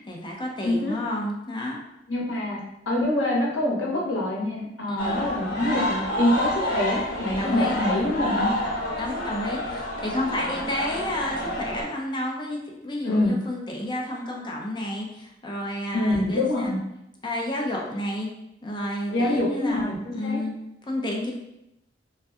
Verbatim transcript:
thì phải có tiền, Ừm. đúng hông? Đó. Nhưng mà ở dưới quê nó có một cái bất lợi nha, ờ, đó là nó là y tế sức khỏe, bạn Đồng bạn ý. nghĩ đúng hông bạn? Đúng, đồng ý. Thì không phải y tế, ơ, sức khỏe không đâu, ví ví dụ như Ừm. phương tiện giao thông công cộng này, rồi, à, Ừm, kiểu đúng sao, rồi. ờ, giáo dục này, rồi Giáo ví dụ dục, như đúng là, rồi, chính xác. ừm, phương tiện chi